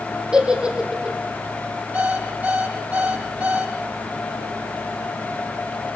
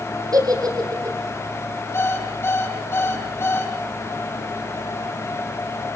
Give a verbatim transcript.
(no speech)